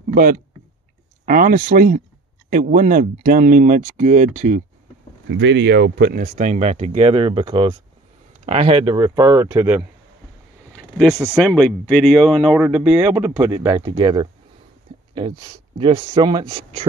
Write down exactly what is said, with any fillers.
But honestly, it wouldn't have done me much good to video putting this thing back together, because I had to refer to the disassembly video in order to be able to put it back together. It's just so much